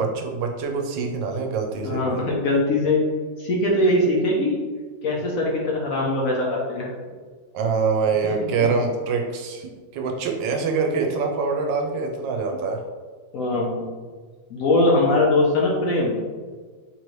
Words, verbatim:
बच्चों बच्चे को सीख ना लें गलती से हाँ भी। गलती से सीखे तो यही सीखे कि कैसे सर की तरह हराम का पैसा खाते हैं। हाँ भाई, कैरम ट्रिक्स कि बच्चों ऐसे करके इतना पाउडर डाल के इतना आ जाता है। हाँ, वो हमारा दोस्त है ना प्रेम,